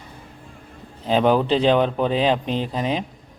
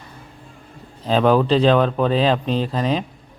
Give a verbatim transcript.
অ্যাবাউটে যাওয়ার পরে আপনি এখানে